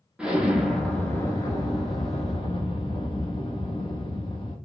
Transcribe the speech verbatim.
(no speech)